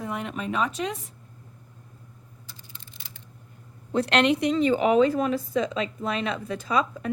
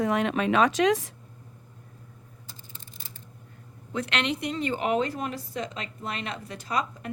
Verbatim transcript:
line up my notches. With anything, you always want to like line up the top and